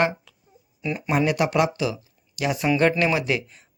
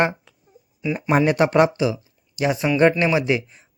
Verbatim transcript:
मान्यता प्राप्त या संघटनेमध्ये